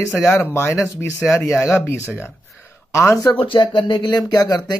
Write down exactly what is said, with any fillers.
बीस हजार माइनस बीस हजार ये आएगा बीस हजार। आंसर को चेक करने के लिए हम क्या करते हैं